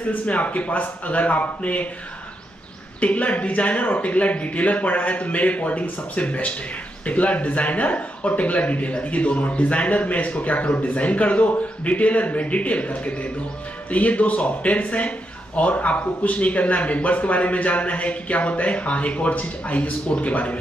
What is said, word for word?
Skills में आपके पास अगर आपने टेक्ला डिजाइनर और टेक्ला डिटेलर पढ़ा है तो मेरे अकॉर्डिंग सबसे बेस्ट है। टेक्ला डिजाइनर और टेक्ला डिटेलर, ये दोनों, डिजाइनर में इसको क्या करो डिजाइन कर दो, डिटेलर में डिटेल करके दे दो। तो ये दो सॉफ्टवेयर्स हैं और आपको कुछ नहीं करना है, मेंबर्स के बारे में जानना है कि क्या होता है। हाँ, एक और चीज आई एस कोड के बारे में